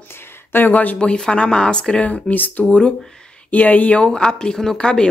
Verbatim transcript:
Então eu gosto de borrifar na máscara, misturo, e aí eu aplico no cabelo.